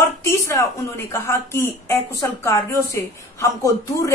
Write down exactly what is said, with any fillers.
और तीसरा उन्होंने कहा कि अकुशल कार्यों से हमको दूर